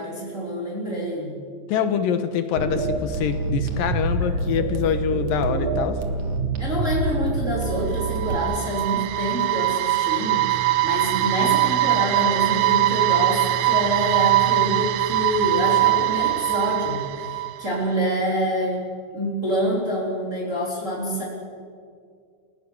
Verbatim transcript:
Você falou, eu lembrei. Tem algum de outra temporada assim que você disse, caramba, que episódio da hora e tal? Eu não lembro muito das outras temporadas, faz muito tempo que eu assisti, mas nessa temporada mesmo que eu gosto, que é aquele que, eu acho que é o primeiro episódio, que a mulher implanta um negócio lá no cérebro.